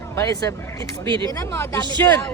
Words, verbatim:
But it's a, it's beautiful. It should.